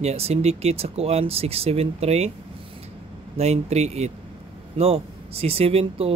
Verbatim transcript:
nya syndicate sa kuan six seven three nine three eight no si seven two